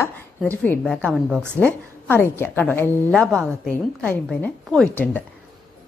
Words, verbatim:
എന്നിട്ട് feedback comment ബോക്സിൽ അറിയിക്കുക. കണ്ടോ എല്ലാ ഭാഗത്തെയും കരിമ്പന് പോയിട്ടുണ്ട്.